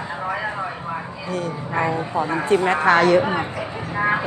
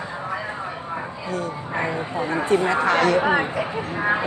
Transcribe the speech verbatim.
นี่เราขอน้ำจิ้มแม่ค้าเยอะหน่อย